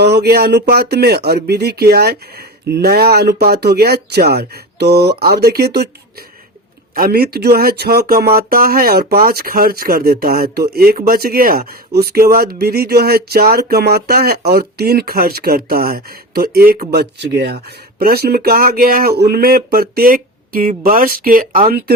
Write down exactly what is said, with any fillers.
हो गया अनुपात में और बी डी क्या है, नया अनुपात हो गया चार। तो अब देखिए तो अमित जो है छह कमाता है और पाँच खर्च कर देता है, तो एक बच गया। उसके बाद बीरी जो है चार कमाता है और तीन खर्च करता है, तो एक बच गया। प्रश्न में कहा गया है उनमें प्रत्येक की वर्ष के अंत